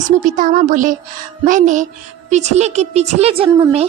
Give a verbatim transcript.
इसमें पितामह बोले, मैंने पिछले के पिछले जन्म में